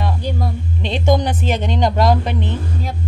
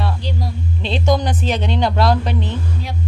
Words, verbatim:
Okay, ma'am. Ni itom na siya ganina brown pa ni. Yep.